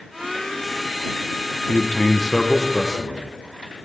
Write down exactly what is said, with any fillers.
He obtained several specimens.